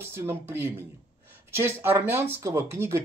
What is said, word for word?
собственном племени. В честь армянского книга